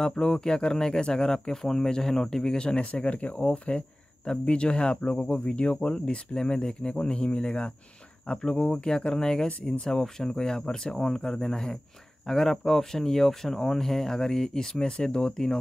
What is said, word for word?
आप लोगों को क्या करना है कैसे, अगर आपके फ़ोन में जो है नोटिफिकेशन ऐसे करके ऑफ है तब भी जो है आप लोगों को वीडियो कॉल डिस्प्ले में देखने को नहीं मिलेगा। आप लोगों को क्या करना है गाइस, इन सब ऑप्शन को यहाँ पर से ऑन कर देना है। अगर आपका ऑप्शन ये ऑप्शन ऑन है, अगर ये इसमें से दो तीन